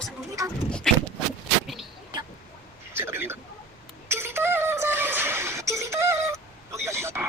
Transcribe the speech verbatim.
Siéntate linda. No digas nada.